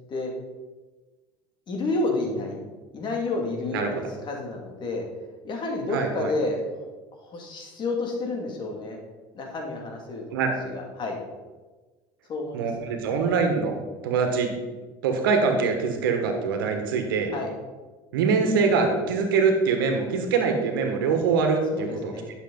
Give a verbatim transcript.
て、いるようでいない、いないようでいるようななるほど。数なので、やはりどっかはいはい。で、ほ欲し必要としてるんでしょうね。中身を話せる友はい。達が、はい。そう思います。もう、めっちゃオンラインの友達と深い関係が築けるかっていう話題について、はい。二面性がある、築けるっていう面も築けないっていう面も両方あるっていうそうですね。ことを聞け